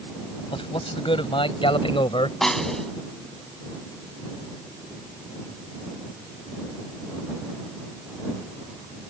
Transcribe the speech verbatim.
What's the good of my galloping over?